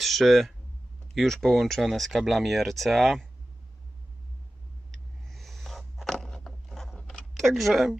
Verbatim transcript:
trzy już połączone z kablami R C A. Także